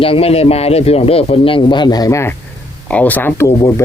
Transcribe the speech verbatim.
ยังไม่ได้มาได้เพียงเด้อเพิ่นยังบ่ทันให้มาเอาสามตัวบน